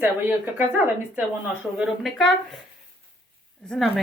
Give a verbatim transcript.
Я казала місцевого нашого виробника з нами.